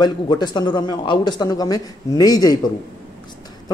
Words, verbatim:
Mobile को गोटे स्थान आउ गोटे स्थान को आम नहीं जापर।